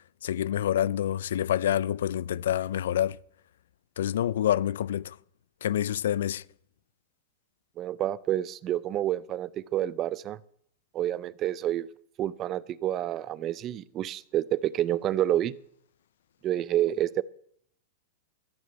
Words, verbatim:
seguir mejorando. Si le falla algo, pues lo intenta mejorar. Entonces, no, un jugador muy completo. ¿Qué me dice usted de Messi? Bueno, pa, pues yo como buen fanático del Barça, obviamente soy full fanático a, a Messi. Ush, desde pequeño cuando lo vi, yo dije, este